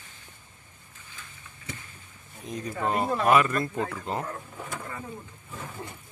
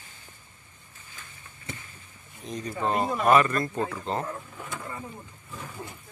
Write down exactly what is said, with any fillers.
இது இப்போ ஆறு ரிங் போட்டிருக்கோம்.